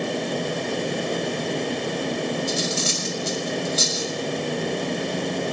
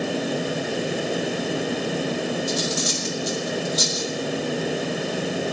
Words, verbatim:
(no speech)